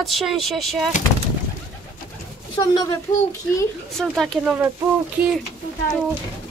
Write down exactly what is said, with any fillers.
Trzęsie się. Są nowe półki. Są takie nowe półki. Tutaj. Tu.